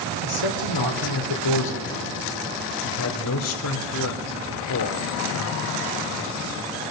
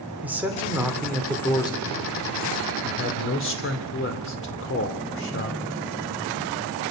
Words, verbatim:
Except a knocking at the doors again, I had no strength left to call for help.